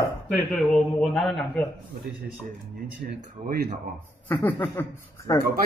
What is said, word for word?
对对，我我拿了两个。我的谢谢，年轻人可以的啊。